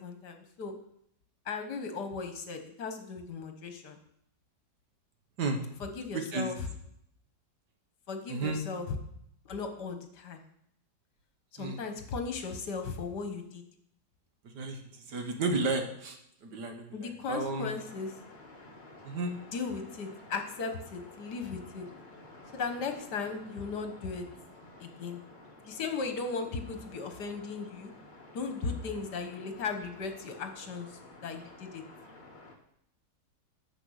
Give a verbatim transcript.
sometimes. So I agree with all what you said. It has to do with the moderation. Hmm. Forgive Which is. yourself. Forgive Mm-hmm. yourself, but not all the time. Mm. Sometimes punish yourself for what you did. Personally, fifty-seven. It no be lie. No be lie. No be The lie. Um. consequences, Mm-hmm. deal with it, accept it, live with it. So that next time you will not do it again. The same way you don't want people to be offending you, don't do things that you later regret your actions that you did it.